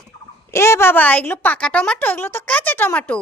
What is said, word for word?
এ বাবা, এগুলো পাকা টমেটো, এগুলো তো কাঁচা টমেটো।